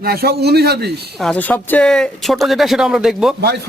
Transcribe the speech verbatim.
না সব উনিশ আর বিশ। আচ্ছা সবচেয়ে ছোট যেটা সেটা আমরা দেখবো ভাই।